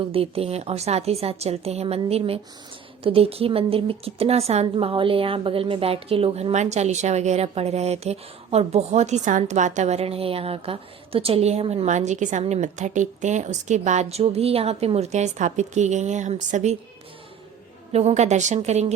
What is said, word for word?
देते हैं और साथ ही साथ चलते हैं मंदिर में। तो देखिए मंदिर में कितना शांत माहौल है। यहाँ बगल में बैठ के लोग हनुमान चालीसा वगैरह पढ़ रहे थे और बहुत ही शांत वातावरण है यहाँ का। तो चलिए हम हनुमान जी के सामने मत्था टेकते हैं। उसके बाद जो भी यहाँ पे मूर्तियाँ स्थापित की गई हैं हम सभी लोगों का दर्शन करेंगे।